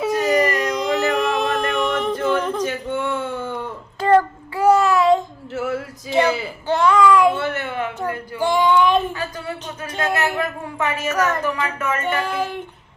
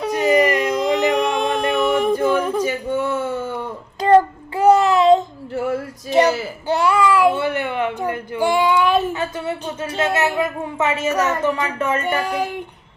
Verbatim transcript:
জ্বলছে, ওলে বাবালে ও জ্বলছে গো, জ্বলছে, ওলে বাবালে জ্বলছে। আর তুমি পুতুলটাকে একবার ঘুম পাড়িয়ে দাও, তোমার ডলটাকে।